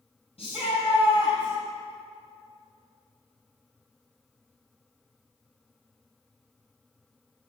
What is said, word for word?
(no speech)